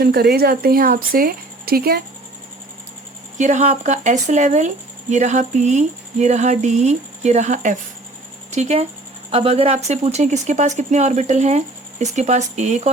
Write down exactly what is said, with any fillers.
करे जाते हैं आपसे, ठीक है। ये रहा आपका एस लेवल, ये रहा पी, ये रहा डी, ये रहा एफ, ठीक है। अब अगर आपसे पूछें किसके पास कितने ऑर्बिटल हैं, इसके पास एक